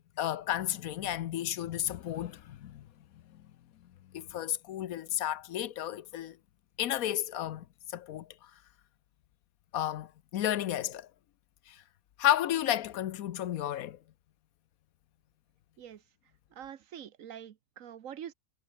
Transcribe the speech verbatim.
uh, considering, and they should support. If a school will start later, it will, in a way, um, support um, learning as well. How would you like to conclude from your end? Yes. Uh, see, like uh, what you